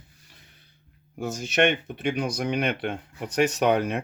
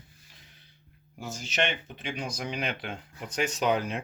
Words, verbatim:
Зазвичай потрібно замінити оцей сальник.